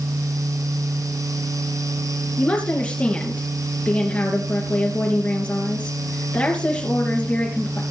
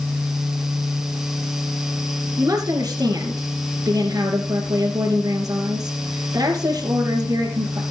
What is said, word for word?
You must understand, began Howard abruptly, avoiding Graham's eyes, that our social order is very complex.